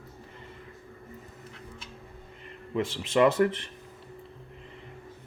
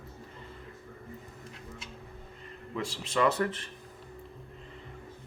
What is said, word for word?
with some sausage.